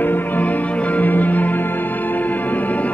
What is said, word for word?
(no speech)